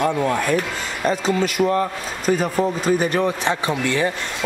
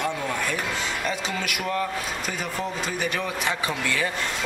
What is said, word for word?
ان واحد، عندكم مشواء تريدها فوق تريدها جوا تتحكم بيها.